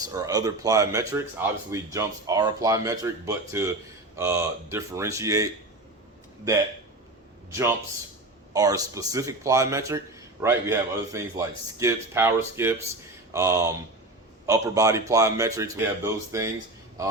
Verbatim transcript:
or other plyometrics. Obviously, jumps are a plyometric, but to uh, differentiate that jumps are a specific plyometric, right? We have other things like skips, power skips, um, upper body plyometrics. We have those things.